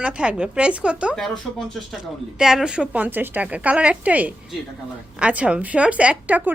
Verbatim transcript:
না থাকবে। প্রাইস কত? তেরোশো পঞ্চাশ টাকা অনলি। তেরোশো পঞ্চাশ টাকা। কালার একটাই? জি, এটা কালার একটা। আচ্ছা শর্টস একটা